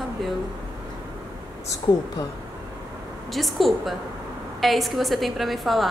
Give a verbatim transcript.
Cabelo. Desculpa. Desculpa. É isso que você tem pra me falar.